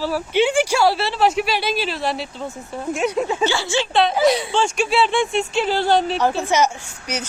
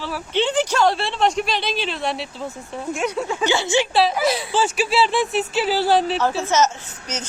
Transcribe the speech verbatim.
Gerizekalı, ben başka bir yerden geliyor zannettim o sesi. Gerçekten. Gerçekten başka bir yerden ses geliyor zannettim. Arkadaşlar bir